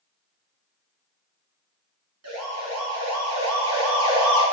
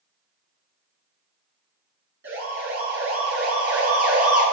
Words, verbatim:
(no speech)